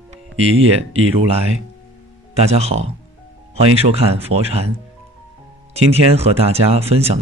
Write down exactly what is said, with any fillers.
一叶一如来。大家好，欢迎收看佛禅。今天和大家分享的